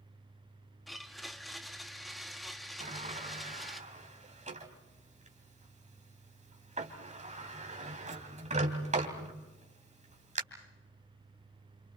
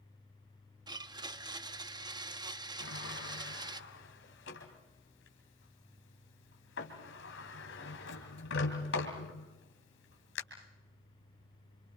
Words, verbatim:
(no speech)